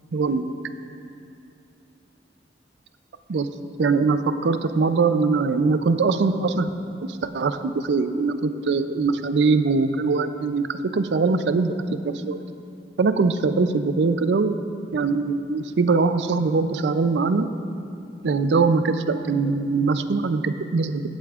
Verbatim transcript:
بقول لك، بص يعني انا فكرت في مره ان انا يعني انا كنت اصلا اصلا كنت شغال في البوفيه، انا كنت مشاريب واكل من الكافيه، كنت شغال مشاريب واكل في نفس الوقت. فانا كنت شغال في البوفيه وكده و- يعني في بقى واحد صاحبي برضه شغال معانا. آه، ده هو ما كانش، لا كان مسؤول عن الجهاز